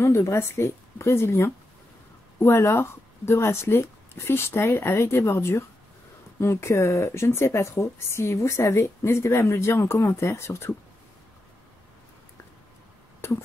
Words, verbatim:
de bracelets brésiliens ou alors de bracelets fishtail avec des bordures. Donc euh, je ne sais pas trop. Si vous savez, n'hésitez pas à me le dire en commentaire surtout. Donc